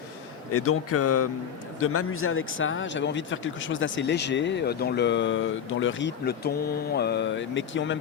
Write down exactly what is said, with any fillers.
Et donc, euh, de m'amuser avec ça, j'avais envie de faire quelque chose d'assez léger, euh, dans le, dans le rythme, le ton, euh, mais qui en même